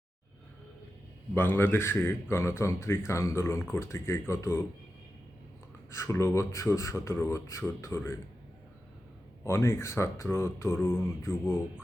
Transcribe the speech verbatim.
বাংলাদেশে গণতান্ত্রিক আন্দোলন করতে গিয়ে গত ষোলো বছর সতেরো বছর ধরে অনেক ছাত্র তরুণ যুবক